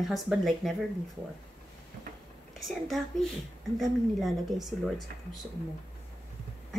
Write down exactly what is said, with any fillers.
husband like never before. Kasi ang dami, ang daming nilalagay si Lord sa puso mo.